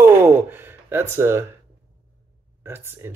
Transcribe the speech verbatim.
Oh, that's a, that's interesting.